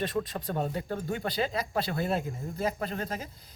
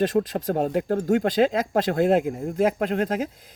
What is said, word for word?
Shoot সবচেয়ে ভালো দেখতে হবে দুই পাশে এক পাশে হয়ে যায় কিনা। যদি এক পাশে হয়ে থাকে